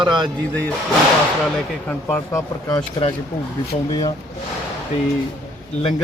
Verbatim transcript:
ਮਹਾਰਾਜ जी ਦੇ ਆਸਰਾ ਲੈ ਕੇ ਅਖੰਡ ਪਾਠ ਸਾਹਿਬ ਪ੍ਰਕਾਸ਼ ਕਰਾ ਕੇ ਭੋਗ ਵੀ ਪਾਉਂਦੇ ਆ ਤੇ ਲੰਗਰ